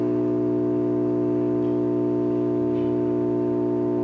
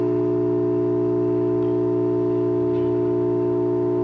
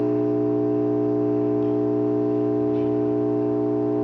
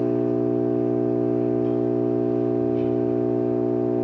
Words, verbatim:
(no speech)